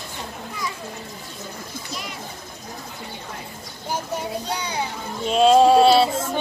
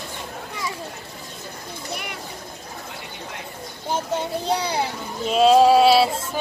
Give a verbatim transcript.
Yes.